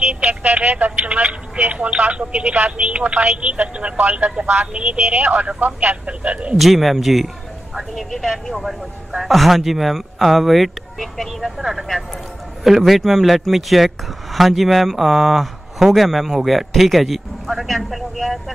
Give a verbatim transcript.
Check कर रहे हैं, कस्टमर से फोन पास होकर भी बात नहीं हो पाएगी, कस्टमर कॉल का जवाब नहीं दे रहे हैं, ऑर्डर को हम कैंसिल कर रहे हैं। जी मैम जी, और डिलीवरी टाइम भी ओवर हो चुका है। हाँ जी मैम, वेट वेट करिएगा sir, order cancel. Wait ma'am, let me check. हाँ जी मैम, हो गया मैम, हो गया, ठीक है जी, ऑर्डर कैंसिल हो गया है सर।